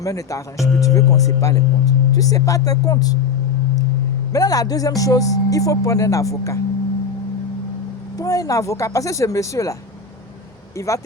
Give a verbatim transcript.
Mais ne t'arrange plus, tu veux qu'on ne sépare les comptes. Tu sépares tes comptes. Maintenant, la deuxième chose, il faut prendre un avocat. Prends un avocat, parce que ce monsieur-là, il va te